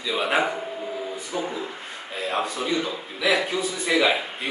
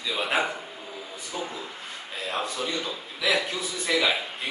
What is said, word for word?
ではなく、すごくアブソリュートっていうね、吸水性がいいっていう